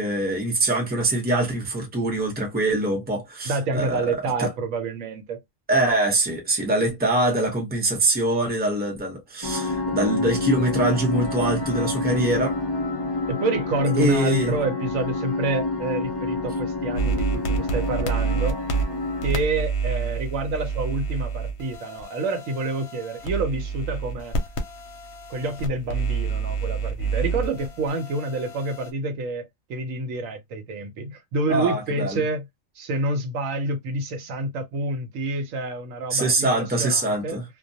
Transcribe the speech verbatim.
eh, iniziò anche una serie di altri infortuni oltre a quello, un po'. Dati anche dall'età, eh, probabilmente. Eh sì, sì, dall'età, dalla compensazione, dal, dal- dal- dal chilometraggio molto alto della sua carriera. E poi ricordo un altro E episodio sempre eh, riferito a questi anni di cui tu mi stai parlando, che eh, riguarda la sua ultima partita, no? Allora ti volevo chiedere, io l'ho vissuta come con gli occhi del bambino, no? Quella partita. E ricordo che fu anche una delle poche partite che, che vidi in diretta ai tempi, dove lui ah, che bello. fece, se non sbaglio, più di sessanta punti, cioè una roba sessanta, impressionante. sessanta.